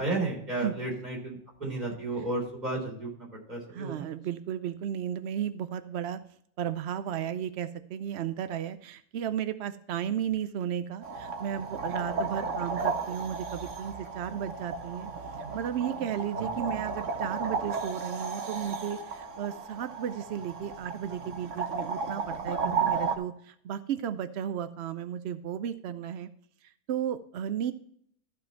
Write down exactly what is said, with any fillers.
आया है क्या हुँ। लेट नाइट आपको नींद आती हो और सुबह जल्दी उठना पड़ता है ऐसा भी हुआ है? हाँ, बिल्कुल, बिल्कुल, नींद में ही बहुत बड़ा प्रभाव आया, ये कह सकते हैं कि अंतर आया है कि अब मेरे पास टाइम ही नहीं सोने का। मैं ब रात भर काम करती हूँ, मुझे कभी तीन से चार बज जाते हैं। मतलब ये कह लीजिए कि मैं अगर चार बजे सो रही हूँ, तो मुझे अ, सात बजे से लेके आठ बजे के बीच-बीच में उठना पड़ता है, क्योंकि मेरा जो बाकी का बचा हुआ काम है, मुझे वो भी करना है। तो अ, नी